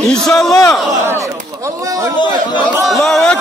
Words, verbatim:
İnşallah. Allah Allah.